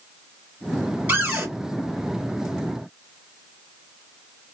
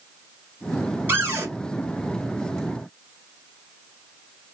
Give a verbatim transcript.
(no speech)